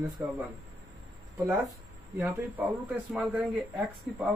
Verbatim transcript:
का वर्ग प्लस यहाँ पे पावर का इस्तेमाल करेंगे x की पावर